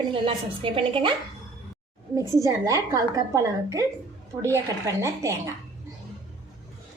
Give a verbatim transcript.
நல்லா சப்ஸ்கிரைப் பண்ணிக்கோங்க. மிக்ஸி ஜாரில் கால் கப் அளவுக்கு பொடியாக கட் பண்ண தேங்காய்,